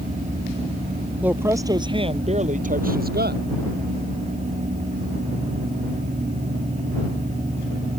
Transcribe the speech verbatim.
Well, Presto's hand barely touched his gun.